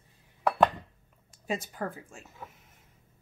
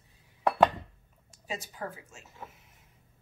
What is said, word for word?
Fits perfectly.